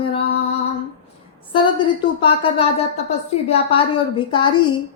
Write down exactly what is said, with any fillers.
राम। शरद ऋतु पाकर राजा, तपस्वी, व्यापारी और भिखारी